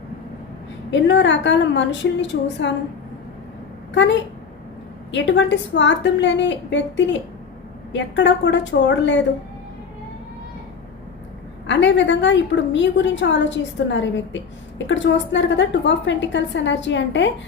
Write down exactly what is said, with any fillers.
ఎన్నో రకాల మనుషుల్ని చూశాను, కానీ ఎటువంటి స్వార్థం లేని వ్యక్తిని ఎక్కడా కూడా చూడలేదు అనే విధంగా ఇప్పుడు మీ గురించి ఆలోచిస్తున్నారు ఈ వ్యక్తి. ఇక్కడ చూస్తున్నారు కదా, టూ ఆఫ్ పెంటికల్స్ ఎనర్జీ అంటే